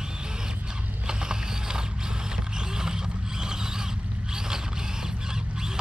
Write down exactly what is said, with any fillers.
(no speech)